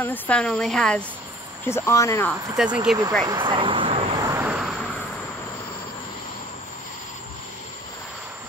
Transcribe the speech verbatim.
on this phone only has just on and off. It doesn't give you brightness settings.